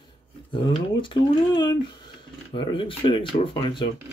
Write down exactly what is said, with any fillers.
I don't know what's going on. But everything's fitting, so we're fine. So